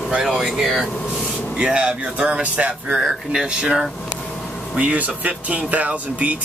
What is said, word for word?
Right over here, you have your thermostat for your air conditioner. We use a fifteen thousand B T